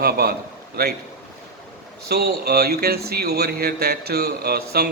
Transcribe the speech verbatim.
Allahabad, right? So uh, you can see over here that uh, uh, some